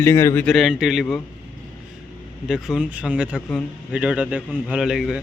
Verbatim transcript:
বিল্ডিংয়ের ভিতরে এন্ট্রি নিব। দেখুন, সঙ্গে থাকুন, ভিডিওটা দেখুন, ভালো লাগবে।